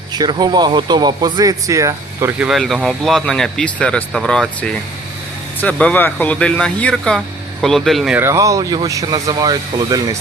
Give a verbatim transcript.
Чергова готова позиція торгівельного обладнання після реставрації. Це БВ холодильна гірка, холодильний регал його ще називають, холодильний